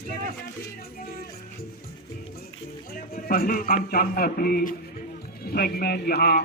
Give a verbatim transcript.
पहले हम चार अपनी सेगमेंट यहाँ